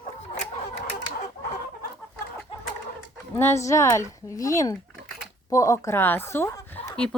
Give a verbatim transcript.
На жаль, він по окрасу і по